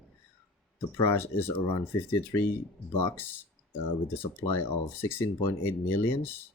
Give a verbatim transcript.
The price is around fifty-three bucks uh, with the supply of sixteen point eight millions.